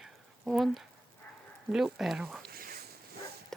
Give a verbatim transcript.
Вон Blue Arrow.